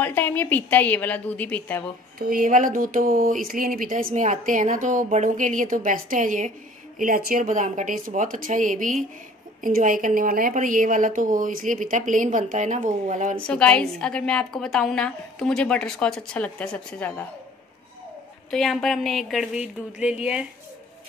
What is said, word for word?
All time ये पीता है, ये वाला दूध ही पीता है वो। तो ये वाला दूध तो इसलिए नहीं पीता, इसमें आते हैं ना, तो बड़ों के लिए तो बेस्ट है ये। इलायची और बादाम का टेस्ट बहुत अच्छा है, ये भी इंजॉय करने वाला है। पर ये वाला तो वो इसलिए पीता है, प्लेन बनता है ना वो वाला। सो गाइस अगर मैं आपको बताऊँ ना तो मुझे बटर स्कॉच अच्छा लगता है सबसे ज़्यादा। तो यहाँ पर हमने एक गड़वी दूध ले लिया है